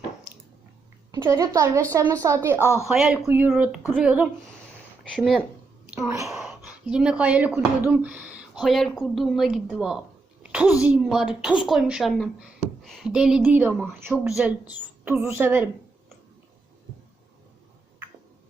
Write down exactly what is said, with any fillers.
Çocuklar beslenme saati aa, hayal kuruyordum. Şimdi ay, yemek hayali kuruyordum. Hayal kurduğumda gitti va. Tuz yiyeyim bari. Tuz koymuş annem. Deli değil ama. Çok güzel. Tuzu severim.